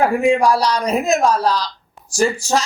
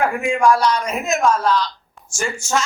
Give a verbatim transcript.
रखने वाला रहने वाला, शिक्षा